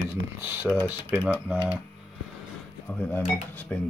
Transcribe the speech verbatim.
Uh, spin up now. I think they only spin